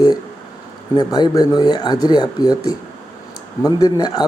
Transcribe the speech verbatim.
અને ભાઈ બહેનોએ હાજરી આપી હતી. મંદિરને